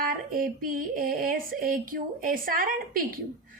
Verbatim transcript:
R, A P, A S, A Q, S R and P Q.